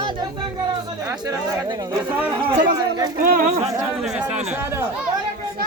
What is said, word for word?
عشرة